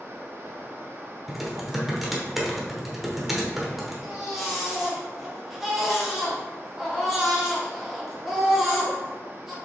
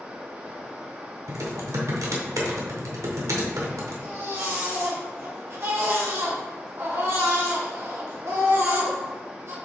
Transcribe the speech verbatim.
(no speech)